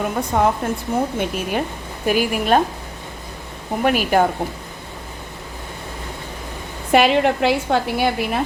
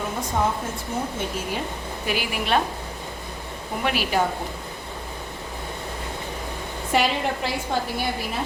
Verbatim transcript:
ரொம்ப soft and smooth material தெரியுதுங்களா, ரொம்ப நீட்டாக இருக்கும். சாரியோட ப்ரைஸ் பார்த்தீங்க அப்படின்னா